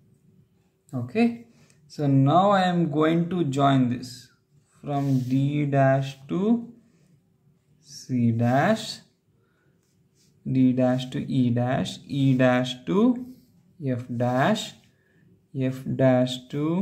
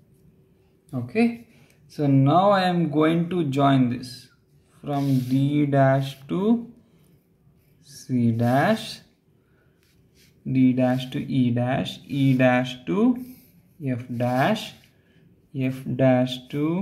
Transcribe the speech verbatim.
Okay, so now I am going to join this from D dash to C dash, D dash to E dash, E dash to F dash, F dash to